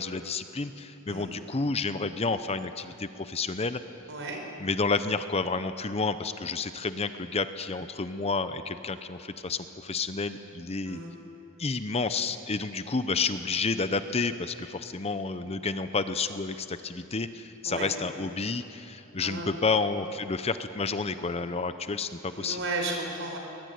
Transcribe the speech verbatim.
de la discipline. Mais bon, du coup, j'aimerais bien en faire une activité professionnelle, Ouais. mais dans l'avenir, quoi, vraiment plus loin, parce que je sais très bien que le gap qu'il y a entre moi et quelqu'un qui en fait de façon professionnelle, il est Mmh. immense. Et donc, du coup, bah, je suis obligé d'adapter parce que forcément, heu, ne gagnant pas de sous avec cette activité, ça Ouais. reste un hobby. Je ne peux Mmh. pas en f le faire toute ma journée, quoi. À l'heure actuelle, ce n'est pas possible. Ouais, je comprends, ouais.